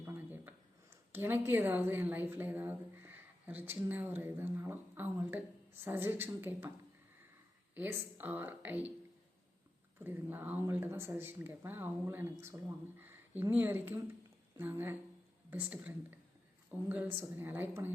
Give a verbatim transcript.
இப்போ நான் கேட்பேன். எனக்கு ஏதாவது என் லைஃப்பில் ஏதாவது ஒரு சின்ன ஒரு இதுனாலும் அவங்கள்ட்ட சஜஷன் கேட்பேன். எஸ்ஆர்ஐ புரியுதுங்களா? அவங்கள்ட்ட தான் சஜஷன் கேட்பேன். அவங்களும் எனக்கு சொல்லுவாங்க. இன்னி வரைக்கும் நாங்கள் பெஸ்ட் ஃப்ரெண்ட். உங்கள் சொல்லுங்கள், லைக் பண்ணுங்கள்.